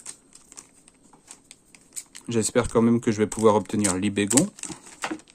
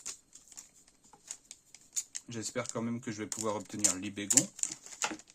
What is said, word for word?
J'espère quand même que je vais pouvoir obtenir l'Ibegon.